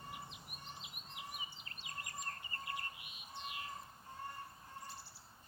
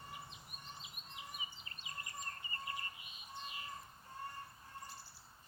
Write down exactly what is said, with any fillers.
(no speech)